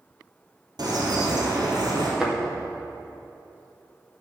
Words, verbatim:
(no speech)